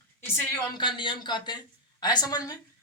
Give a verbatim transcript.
इसे ही ओम का नियम कहते हैं। आया समझ में।